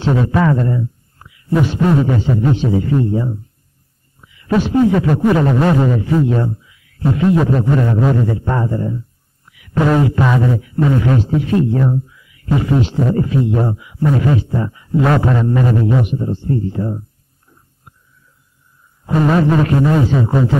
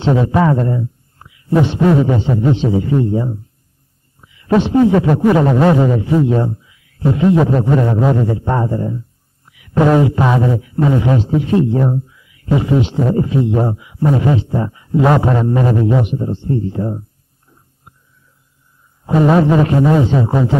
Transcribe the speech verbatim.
servizio del Padre, lo Spirito è al servizio del Figlio. Lo Spirito procura la gloria del Figlio, il Figlio procura la gloria del Padre. Però il Padre manifesta il Figlio, il Figlio manifesta l'opera meravigliosa dello Spirito. Quell'ordine che noi